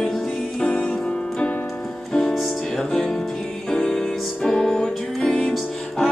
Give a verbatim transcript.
Still in peaceful dreams.